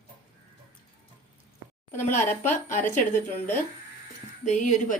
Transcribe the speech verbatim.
അപ്പോൾ നമ്മൾ അരപ്പ് അരച്ചെടുത്തിട്ടുണ്ട്. ഇത് ഈ ഒരു